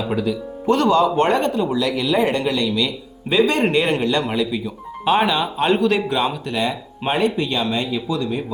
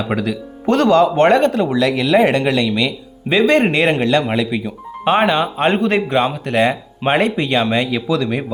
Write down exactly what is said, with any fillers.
காணப்படுது. பொதுவாக உலகத்தில் உள்ள எல்லா இடங்கள்லையுமே வெவ்வேறு நேரங்களில் மழை பெய்யும். ஆனால் அல்குதைப் கிராமத்தில் மழை பெய்யாமல் எப்போதுமே